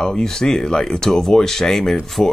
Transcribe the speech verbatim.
Oh, you see it, like to avoid shame and for